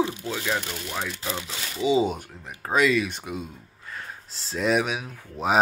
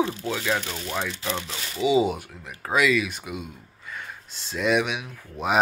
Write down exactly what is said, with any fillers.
The boy got the wife on the Bulls in the grade school. Seven. Wow.